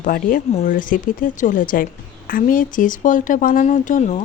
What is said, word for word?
বাড়িয়ে মূল রেসিপিতে চলে যাই। আমি এই চিজ বলটা বানানোর জন্য